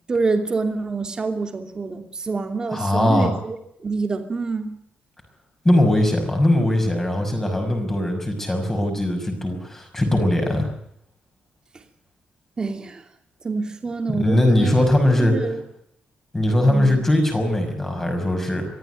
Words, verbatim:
就是做那种小骨手术的，死亡的死亡率是啊，很低的。嗯。那么危险吗？那么危险，然后现在还有那么多人去前赴后继的去读去动脸，哎呀，怎么说呢？我觉得那你说他们是，是。你说他们是追求美呢，还是说是